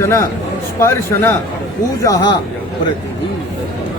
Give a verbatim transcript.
स्पर्शन पूजा प्रति